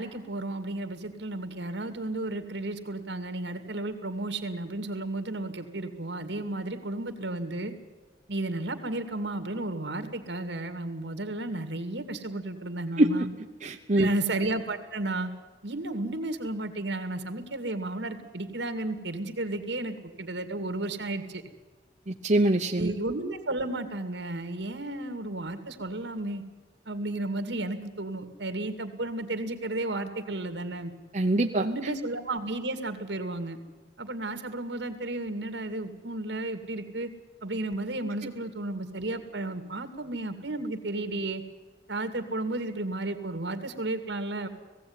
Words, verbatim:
வேலைக்கு போறோம் அப்படிங்கிற பட்சத்தில நமக்கு யாராவது வந்து ஒரு கிரெடிட்ஸ் குடுத்தாங்க. நீங்க அடுத்த லெவல் ப்ரமோஷன் அப்படின்னு சொல்லும்போது நமக்கு எப்படி இருக்கும்? அதே மாதிரி குடும்பத்தில வந்து, "நீ இத நல்லா பண்ணியிருக்கம்மா" அப்படின்னு ஒரு வார்த்தைக்காக நான் முதல்லலாம் நெறைய கஷ்டப்பட்டுட்டு இருந்தேன் நானா. ம். நான் சரியா பண்ணனா? என்ன ஒண்ணுமே சொல்ல மாட்டேங்கிறாங்க. நான் சமைக்கிறது என் மாமனாருக்கு பிடிக்குதாங்கன்னு தெரிஞ்சுக்கிறதுக்கே எனக்கு கிட்டத்தட்ட ஒரு வருஷம் ஆயிடுச்சு. நிச்சயமா, நிச்சயமா. ஒண்ணுமே சொல்ல மாட்டாங்க. ஏன் ஒரு வார்த்தை சொல்லலாமே! அப்படிங்கிற மாதிரி எனக்கு தோணும். சரி, தப்பு நம்ம தெரிஞ்சுக்கிறதே வார்த்தைகள்ல தானே. கண்டிப்பா. ஒண்ணுமே சொல்லாம அமைதியா சாப்பிட்டு போயிருவாங்க. அப்புறம் நான் சாப்பிடும்போது தான் தெரியும், "என்னடா இது உப்பும் இல்ல, எப்படி இருக்கு?" அப்படிங்கிற மாதிரி என் மனசுக்குள்ள தோணும். நம்ம சரியா ப பார்த்தோமே, அப்படியே நமக்கு தெரியலையே. சாதத்தில போடும்போது இது இப்படி மாறியிருக்கும். ஒரு வார்த்தை சொல்லியிருக்கலாம்ல.